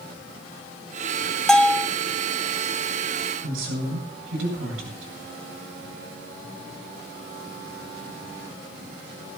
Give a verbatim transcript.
And so he departed.